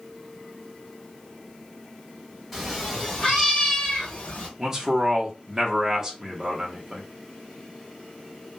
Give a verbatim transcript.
Once for all, never ask me about anything.